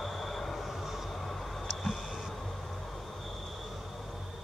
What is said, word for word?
(no speech)